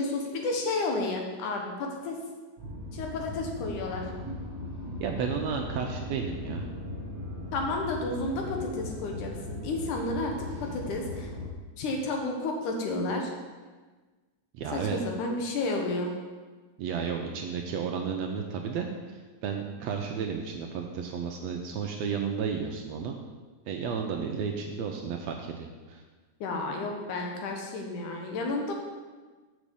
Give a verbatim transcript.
sos. Bir de şey olayı abi, patates. İçine patates koyuyorlar. Ya ben ona karşı değilim ya. Tamam da dozunda patates koyacaksın. İnsanlar artık patates, şey tavuğu koklatıyorlar. Ya saçma evet. sapan bir şey oluyor. Ya yok, içindeki oran önemli tabii de. Ben karşı değilim içinde patates olmasına. Sonuçta yanında yiyorsun onu. E yanında değil de içinde olsun, ne fark ediyor? Ya yok, ben karşıyım yani. Yanında